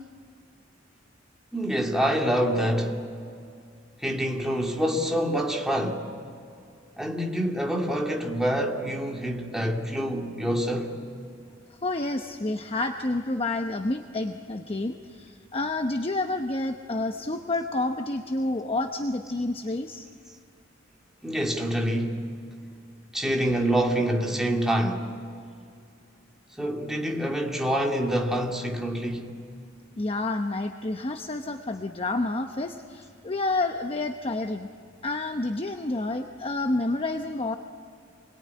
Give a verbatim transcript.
Yes, I love that. Hitting clues was so much fun. And did you ever forget where you hid a clue yourself? Oh, yes, we had to improvise a mid egg game. Uh, did you ever get uh, super competitive watching the teams race? Yes, totally. Cheering and laughing at the same time. So, did you ever join in the hunt secretly? Yeah, night rehearsals are for the drama fest. We are we are tiring. And did you enjoy uh, memorizing all?